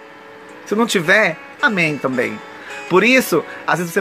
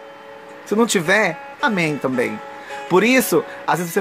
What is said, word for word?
Se não tiver, amém também. Por isso, às vezes você